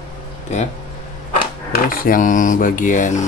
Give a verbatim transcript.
ya. Terus yang bagian